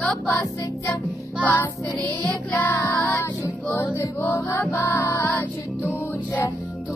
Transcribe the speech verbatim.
Паситься, пастирі клячуть, плоди Бога бачуть тут же.